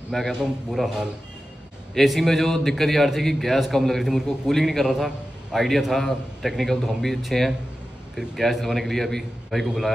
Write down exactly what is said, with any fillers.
मैं कहता हूँ बुरा हाल। एसी में जो दिक्कत ये आ रही थी कि गैस कम लग रही थी, मुझे को कूलिंग नहीं कर रहा था। आइडिया था टेक्निकल तो हम भी अच्छे हैं, फिर गैस दिलवाने के लिए अभी भाई को बुलाया।